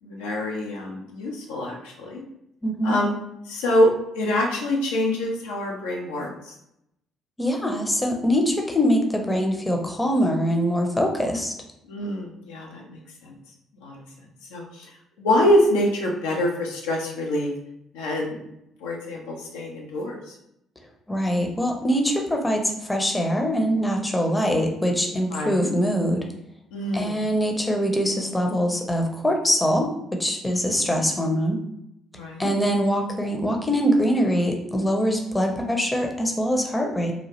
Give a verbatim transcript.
Very, um, useful, actually. Mhm. Um, so it actually changes how our brain works? Yeah, so nature can make the brain feel calmer and more focused. Mm, yeah, that makes sense. A lot of sense. So why is nature better for stress relief than, for example, staying indoors? Right. Well, nature provides fresh air and natural light, which Right. improve mood. Mm, And nature reduces levels of cortisol, which is a stress hormone. right. And then walking, walking in greenery lowers blood pressure as well as heart rate.